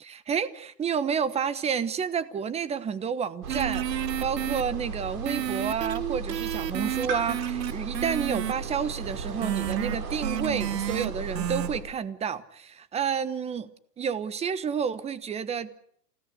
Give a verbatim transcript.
嘿，你有没有发现，现在国内的很多网站，包括那个微博啊，或者是小红书啊，一旦你有发消息的时候，你的那个定位，所有的人都会看到。嗯，有些时候我会觉得